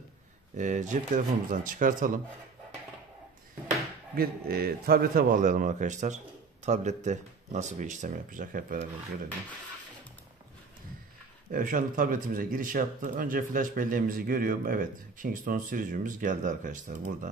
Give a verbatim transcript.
e, cep telefonumuzdan çıkartalım. Bir e, tablete bağlayalım arkadaşlar. Tablette nasıl bir işlem yapacak hep beraber görelim. Evet, şu anda tabletimize giriş yaptı. Önce flash belleğimizi görüyorum. Evet, Kingston sürücümüz geldi arkadaşlar burada.